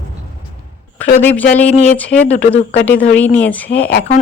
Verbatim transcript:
প্রদীপ জ্বালিয়ে নিয়েছে, দুটো ধূপকাঠি ধরিয়ে নিয়েছে। এখন